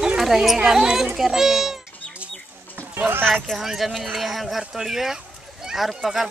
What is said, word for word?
रहेगा, मिलजुल के रहेगा। बोलता है कि हम जमीन लिए हैं, घर तोड़िए और पकड़